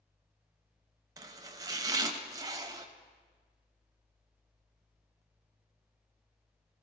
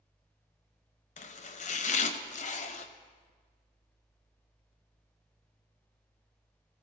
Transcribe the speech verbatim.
(no speech)